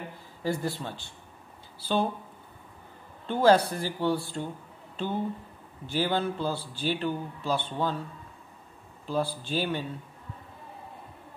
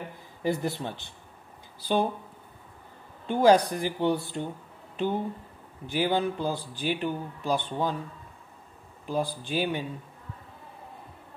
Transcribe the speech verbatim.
is this much. So two s is equals to two j one plus j two plus one plus j min